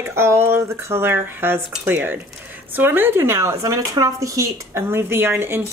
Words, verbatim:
all of the color has cleared. So what I'm going to do now is I'm going to turn off the heat and leave the yarn in